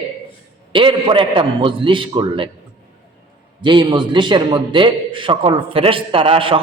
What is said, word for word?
এরপরে একটা মজলিস করলেন, যেই মজলিসের মধ্যে সকল ফেরেশতারা